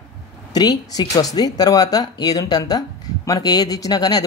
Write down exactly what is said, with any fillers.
Three six వస్తుంది. తర్వాత ఏది ఉంటే అంత మనకి ఏది ఇచ్చినా కానీ అది